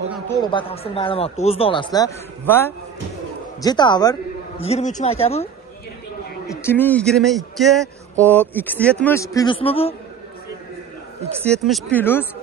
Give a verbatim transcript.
Qolgan to'liq batafsil ma'lumotni o'zida olasizlar va Jetover yigirma uch mi aka bu? ikki ming yigirma ikki, xo'p, X yetmish plusmi bu? X yetmish plus